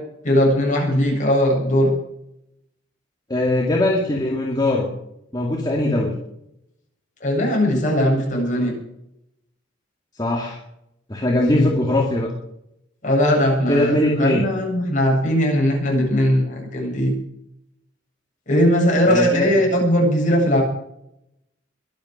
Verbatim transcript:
كده اتنين واحد ليك. اه دور. آه، جبل كليمنجارو موجود في انهي دولة؟ آه لا يا عم، دي سهلة يا عم، في تنزانيا. صح. احنا جامدين في الجغرافيا بقى. اه لا لا كده اتنين احنا لا اتنين لا، احنا عارفين يعني ان احنا الاتنين جامدين. ايه مثلا، ايه رأيك، ايه اكبر جزيرة في العالم؟